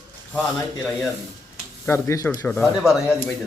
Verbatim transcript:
ਹਾਂ ਨਾ ਤੇਰਾਂ ਹਜ਼ਾਰ ਦੀ ਕਰ ਦਈਏ ਛੋਟ ਛੋਟਾ ਸਾਢੇ ਬਾਰਾਂ ਹਜ਼ਾਰ ਦੀ ਭਾਈ।